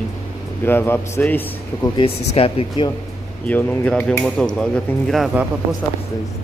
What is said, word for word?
gravar pra vocês. Eu coloquei esse escape aqui, ó, e eu não gravei o motovlog. Eu tenho que gravar pra postar pra vocês.